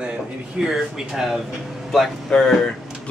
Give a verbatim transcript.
And in here we have black or